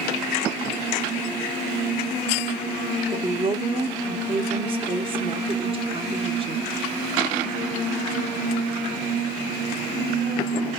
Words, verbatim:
The bewilderment on Hazel's face melted into comprehension.